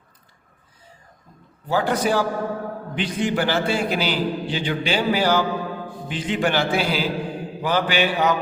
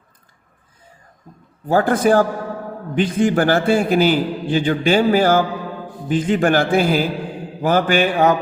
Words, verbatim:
Water से आप बिजली बनाते हैं कि नहीं? ये जो डैम में आप बिजली बनाते हैं वहाँ पे आप